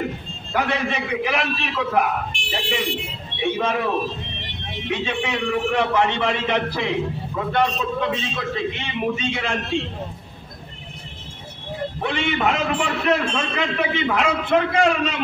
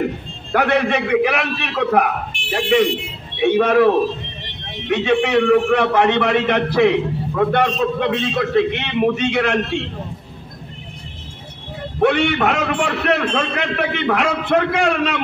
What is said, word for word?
তাদের দেখবে গ্যারান্টির কথা দেখবেন। এইবারও বিজেপির লোকরা বাড়ি বাড়ি যাচ্ছে, প্রচারপত্র বিলি করছে, কি মোদি গ্যারান্টি। বলি ভারতবর্ষের সরকারটা কি ভারত সরকার না